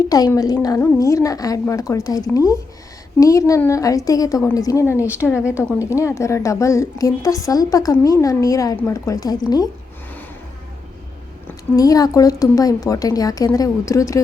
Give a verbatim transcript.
ಈ ಟೈಮಲ್ಲಿ ನಾನು ನೀರನ್ನ ಆ್ಯಡ್ ಮಾಡ್ಕೊಳ್ತಾ ಇದ್ದೀನಿ. ನೀರು ನನ್ನ ಅಳತೆಗೆ ತೊಗೊಂಡಿದ್ದೀನಿ. ನಾನು ಎಷ್ಟು ರವೆ ತೊಗೊಂಡಿದ್ದೀನಿ ಅದರ ಡಬಲ್ಗಿಂತ ಸ್ವಲ್ಪ ಕಮ್ಮಿ ನಾನು ನೀರು ಆ್ಯಡ್ ಮಾಡ್ಕೊಳ್ತಾ ಇದ್ದೀನಿ. ನೀರು ಹಾಕ್ಕೊಳ್ಳೋದು ತುಂಬ ಇಂಪಾರ್ಟೆಂಟ್, ಯಾಕೆಂದರೆ ಉದುರಿದ್ರೆ